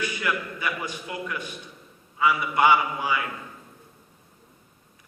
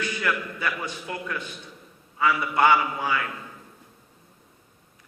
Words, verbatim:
leadership that was focused on the bottom line.